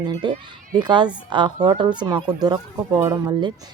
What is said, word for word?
ఏంటంటే బికాజ్ ఆ హోటల్స్ మాకు దొరకకపోవడం వల్లే